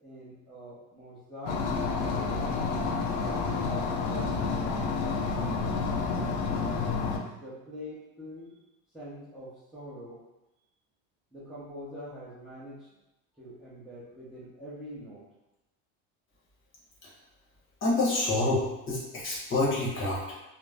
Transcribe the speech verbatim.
in uh, Mozart's the playful sense of sorrow the composer has managed to embed within every note. And the sorrow is expertly crafted.